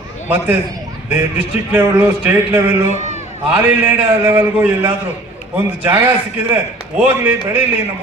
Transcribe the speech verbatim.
ಮತ್ತು district level, state level, all India ಲೆವೆಲ್ಗೂ ಎಲ್ಲಾದರೂ ಒಂದು ಜಾಗ ಸಿಕ್ಕಿದ್ರೆ ಹೋಗ್ಲಿ, ಬೆಳೀಲಿ ನಮ್ಮ